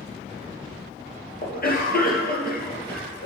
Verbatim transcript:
(no speech)